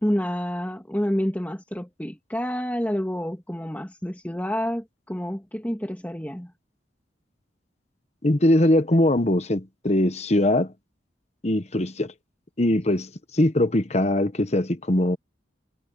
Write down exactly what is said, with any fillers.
Una, un ambiente más tropical, algo como más de ciudad, como, ¿qué te interesaría? Me interesaría como ambos, entre ciudad y turistear. Y pues sí, tropical, que sea así como